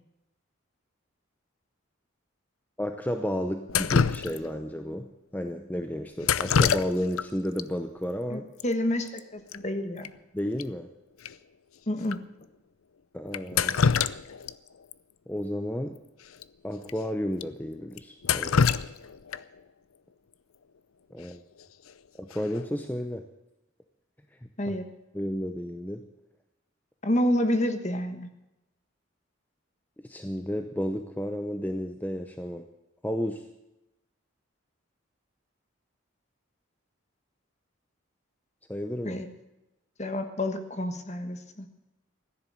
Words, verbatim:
Akrabalık gibi bir şey bence bu. Hani ne bileyim işte akrabalığın içinde de balık var ama. Kelime şakası değil ya. Değil mi? Hı hı. Aa, o zaman akvaryum da değildir. Evet. Akvaryumsa söyle. Hayır. Akvaryum da değildir. Ama olabilirdi yani. İçinde balık var ama denizde yaşamam. Havuz. Sayılır mı? Evet. Cevap balık konservesi.